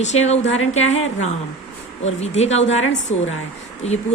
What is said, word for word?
विषय का उदाहरण क्या है? राम, और विधेय का उदाहरण सो रहा है। तो ये पूरा